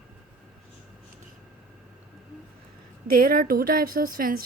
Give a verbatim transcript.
There are two types of sphinx